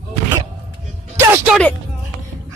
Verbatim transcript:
Gosh darn it!